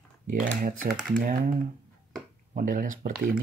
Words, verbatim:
Dia headsetnya modelnya seperti ini.